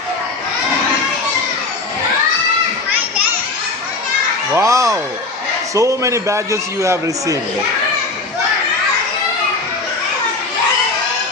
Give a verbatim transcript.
Wow! So many badges you have received.